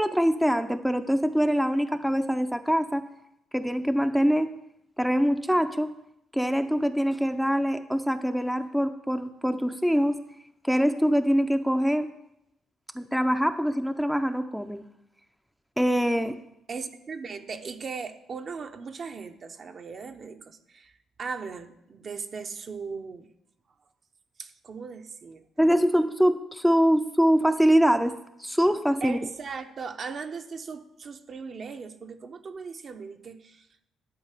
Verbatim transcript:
lo trajiste antes, pero entonces tú eres la única cabeza de esa casa que tiene que mantener tres muchachos, que eres tú que tienes que darle, o sea, que velar por, por, por tus hijos, que eres tú que tienes que coger, trabajar, porque si no trabajas no comen. Eh, Exactamente, y que uno, mucha gente, o sea, la mayoría de médicos, hablan desde su, ¿cómo decir? Desde su, su, su, su, su facilidades, sus facilidades. Exacto, hablan desde su- sus privilegios, porque como tú me decías a mí, de que